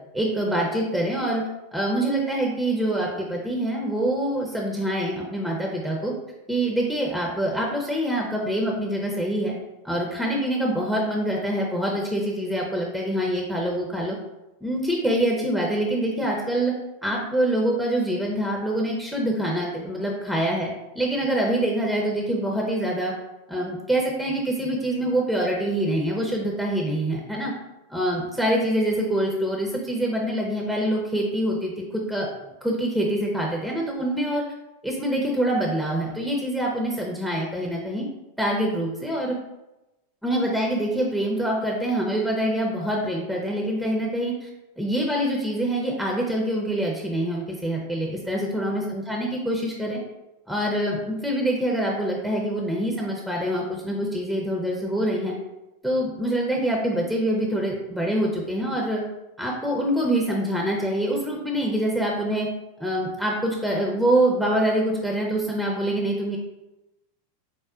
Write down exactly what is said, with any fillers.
एक बातचीत करें और अ, मुझे लगता है कि जो आपके पति हैं वो समझाएँ अपने माता-पिता को कि देखिए आप आप लोग सही हैं, आपका प्रेम अपनी जगह सही है और खाने-पीने का बहुत मन करता है, बहुत अच्छी-अच्छी चीज़ें आपको लगता है कि हाँ, ये खा लो, वो खा लो। उम, ठीक है, ये अच्छी बात है, लेकिन देखिए आजकल आप लोगों का जो जीवन था, आप लोगों ने एक शुद्ध खाना द मतलब खाया है। लेकिन अगर अभी देखा जाए तो देखिए बहुत ही ज़्यादा अ, कह सकते हैं कि किसी भी चीज़ में वो प्योरिटी ही नहीं है, वो शुद्धता ही नहीं है, है ना? अ, सारी चीज़ें जैसे कोल्ड स्टोर ये सब चीज़ें बनने लगी हैं। पहले लोग खेती होती थी, खुद का खुद की खेती से खाते थे, है ना? तो उनमें और इसमें देखिए थोड़ा बदलाव है। तो ये चीज़ें आप उन्हें समझाएँ कहीं न कहीं तार्किक रूप से और उन्हें बताएँ कि देखिए प्रेम तो आप करते हैं, हमें भी पता है कि आप बहुत प्रेम करते हैं, लेकिन कहीं न कहीं ये वाली जो चीज़ें हैं, ये आगे चल के उनके लिए अच्छी नहीं है, उनकी सेहत के लिए। इस तरह से थोड़ा उन्हें समझाने की कोशिश करें और फिर भी देखिए अगर आपको लगता है कि वो नहीं समझ पा रहे हैं और कुछ न कुछ चीज़ें इधर-उधर से हो रही हैं, तो मुझे लगता है कि आपके बच्चे भी अभी थोड़े बड़े हो चुके हैं और आपको उनको भी समझाना चाहिए। उस रूप में नहीं कि जैसे आप उन्हें अ, आप कुछ कर वो बाबा-दादी कुछ कर रहे हैं, तो उस समय आप बोलेंगे नहीं तुम ये